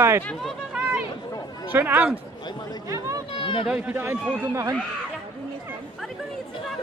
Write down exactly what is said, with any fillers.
Schönen Abend. Nina, darf ich bitte ein Foto machen? Ja. Warte, komm hier zusammen.